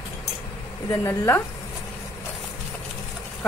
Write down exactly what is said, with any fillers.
ಇದನ್ನೆಲ್ಲ